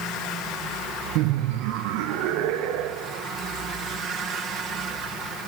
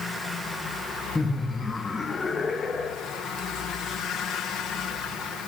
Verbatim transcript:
(no speech)